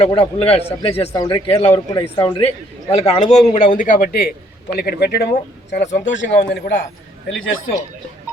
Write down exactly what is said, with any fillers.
కూడా ఫుల్గా సప్లై చేస్తూ ఉండ్రి, కేరళ వరకు కూడా ఇస్తూ ఉండ్రి. వాళ్ళకి అనుభవం కూడా ఉంది కాబట్టి వాళ్ళు ఇక్కడ పెట్టడము చాలా సంతోషంగా ఉందని కూడా తెలియజేస్తూ